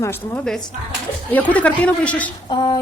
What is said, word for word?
Наш ти молодець. Яку ти картину пишеш?